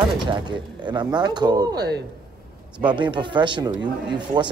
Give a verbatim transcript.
jacket, and I'm not cold. It's about being professional. You you forcing